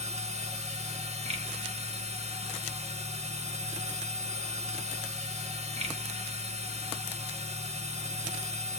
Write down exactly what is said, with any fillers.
(no speech)